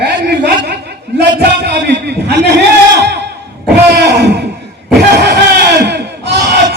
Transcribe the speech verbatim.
लज्जा का भी ध्यान है।